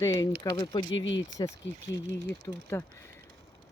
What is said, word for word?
чистенька. Ви подивіться, скільки її тут.